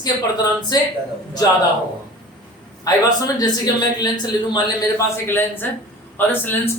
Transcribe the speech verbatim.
के प्रतरन से ज्यादा हो। आई बात समझ। जैसे कि मैं एक लेंस ले लूं, मान लिया मेरे पास एक लेंस है और इस लेंस